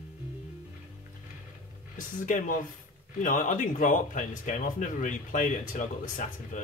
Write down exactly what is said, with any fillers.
This is a game of, you know, I didn't grow up playing this game. I've never really played it until I got the Saturn version.